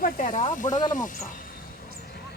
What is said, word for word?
పట్టారా బుడగల మొక్క